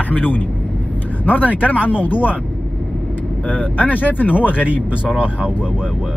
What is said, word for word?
احملوني. النهارده هنتكلم عن موضوع انا شايف ان هو غريب بصراحه و, و, و